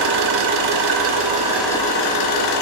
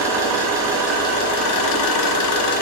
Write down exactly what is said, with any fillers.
(no speech)